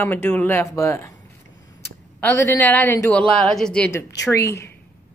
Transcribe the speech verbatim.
I'm gonna do left, but other than that, I didn't do a lot. I just did the tree